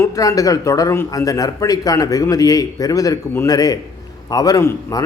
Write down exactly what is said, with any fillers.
நூற்றாண்டுகள் தொடரும் அந்த நற்பணிக்கான வெகுமதியை பெறுவதற்கு முன்னரே அவரும் மன